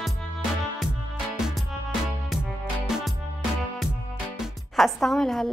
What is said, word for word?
هستعمل هلا